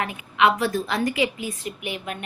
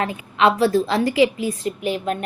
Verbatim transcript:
అవ్వదు. అందుకే please reply ఇవ్వండి.